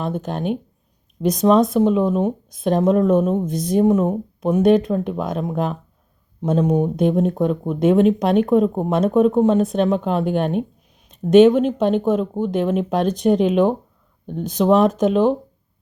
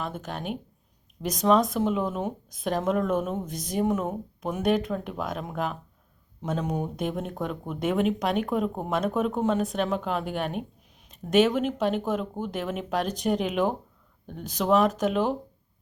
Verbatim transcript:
కాదు, కానీ విశ్వాసములోను శ్రమలలోను విజయమును పొందేటువంటి వారముగా మనము దేవుని కొరకు, దేవుని పని కొరకు, మన కొరకు మన శ్రమ కాదు కానీ దేవుని పని కొరకు, దేవుని పరిచర్యలో, సువార్తలో